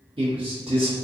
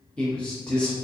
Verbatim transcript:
It was just